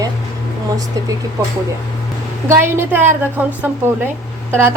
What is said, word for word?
मस्तपैकी पकोड्या. गाईने तर अर्धा खाऊन संपवलंय. तर आता